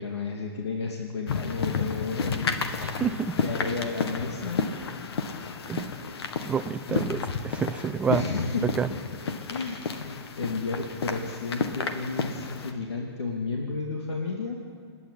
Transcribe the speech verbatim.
Yo no voy a decir que tenga cincuenta años. Vomitando. Va, acá. Enviar por accidente un gigante a un miembro de tu familia.